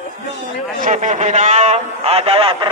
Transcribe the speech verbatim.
Semifinal adalah